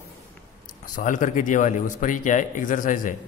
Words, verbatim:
Solve करके दिए वाली उस पर ही क्या है, एक्सरसाइज है।